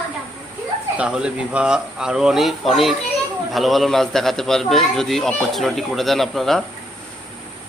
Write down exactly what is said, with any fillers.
তাহলে বিভা আরও অনেক অনেক ভালো ভালো নাচ দেখাতে পারবে যদি অপরচুনিটি করে দেন আপনারা।